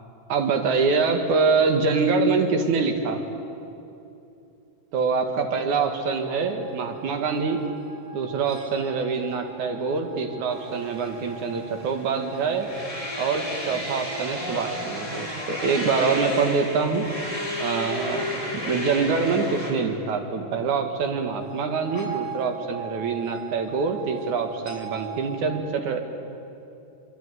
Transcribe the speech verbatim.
अब बताइए आप, अ, जनगण मन किसने लिखा? तो आपका पहला ऑप्शन है महात्मा गांधी, दूसरा ऑप्शन है रविन्द्रनाथ टैगोर, तीसरा ऑप्शन है बंकिम चंद्र चट्टोपाध्याय और चौथा ऑप्शन है सुभाष चंद्र बोस। तो एक बार और मैं पढ़ देता हूँ। जनगण मन किसने लिखा? तो पहला ऑप्शन है महात्मा गांधी, दूसरा ऑप्शन है रविन्द्रनाथ टैगोर, तीसरा ऑप्शन है बंकिम चंद्र